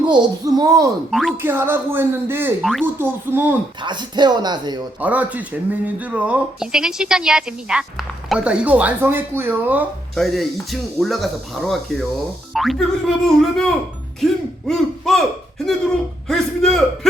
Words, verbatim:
이거 없으면 이렇게 하라고 했는데 이것도 없으면 다시 태어나세요. 알았지 잼민이들아? 인생은 실전이야 잼민아. 자, 일단 이거 완성했고요. 자 이제 이 층 올라가서 바로 할게요. 육백오십 번 올라면 김은빠 해내도록 하겠습니다.